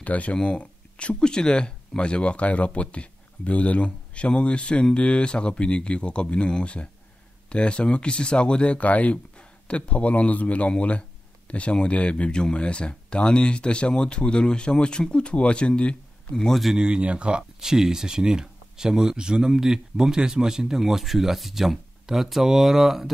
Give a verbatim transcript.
다시모 축구실에 맞아봐 가이라포티 배우달로 샤모기 쇠인데 사가피니기 거가 비는 것에 대사모 키시 사고데 가이 때 파발로는 좀 넘어래 대샤모데 비중마에서 다니 대샤모 투들로 샤모 축구 투와친디 ngo즈니 그냥 가 치이스시니 샤모 주남디 몸테스 마신데 ngo스퓨다스 점 다 짜와라